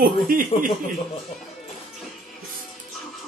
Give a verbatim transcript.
Uy.